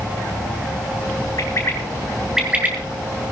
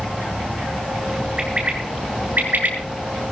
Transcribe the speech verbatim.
(no speech)